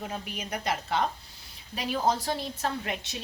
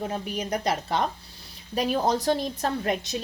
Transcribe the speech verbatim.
gonna be in the tadka. Then you also need some red chili